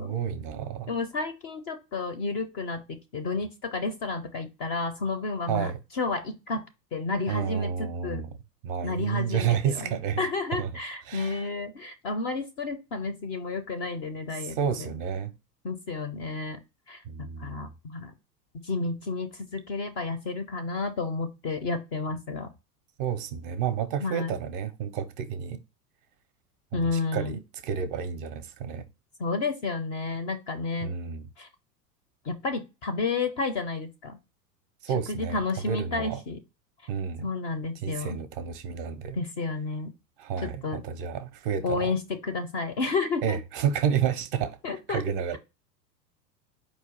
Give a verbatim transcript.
多いなでもぁ。最近ちょっと緩くなってきて、土日とかレストランとか行ったら、その分はまあ、はい。今日はいっかってなり始めつつ、おー、まあいなりいんじゃ始ないですめてはいる。かね。ねえ、あんまりストレス溜めすぎも良くないんでね、ダイエッそうですよトって。ね。ですよね。うだから、ん。まあ、地道に続ければ痩せるかなと思ってやってますが。そうですね。まあまた増えはい。たらね、本格的に、あうの、しっかん。りつければいいんじゃないですかね。そうですよね。なんかうね、ん。やっぱり食べたいじゃないですか。そうで食事すね。食べ楽しみるのは、たいし。うん、そうなんです人生のよ。楽しみなんで、ですよね。ちはい。まょっとたじゃあ、増えたら、応援してください。ええ、わかりました。陰ながら。